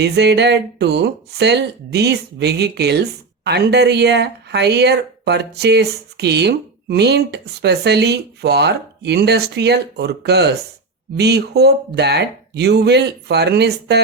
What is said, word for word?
decided to sell these vehicles under a hire purchase scheme meant specially for industrial workers. We hope that you will furnish the